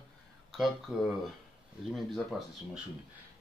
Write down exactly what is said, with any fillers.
как ремень безопасности в машине.